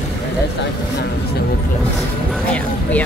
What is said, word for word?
That's like seven o'clock. Yeah, yeah.